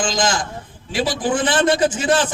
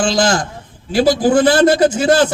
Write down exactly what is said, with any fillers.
ನಿಮ್ಮ ಗುರುನಾನಕ ಜೀರಾ